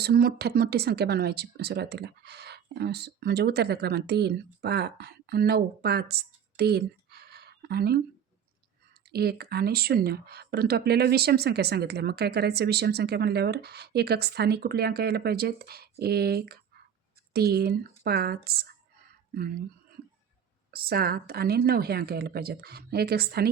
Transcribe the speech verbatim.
मोठ्यात मोठी संख्या बनवायची सुरुवातीला, म्हणजे उतरत्या क्रमात तीन पा नऊ पाच तीन आणि एक आणि शून्य. परंतु आपल्याला विषम संख्या सांगितल्या, मग काय करायचं? विषम संख्या म्हणल्यावर एकक स्थानी कुठली अंक यायला पाहिजेत? एक तीन पाच सात आणि नऊ हे अंक यायला पाहिजेत. एकक स्थानी